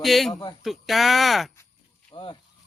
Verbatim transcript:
จริงสุจ้า